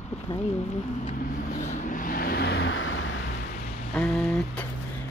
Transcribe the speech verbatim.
tayo. At